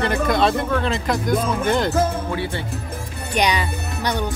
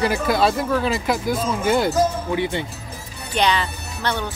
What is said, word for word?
Gonna cut, I think we're gonna cut this one good. What do you think? Yeah, my little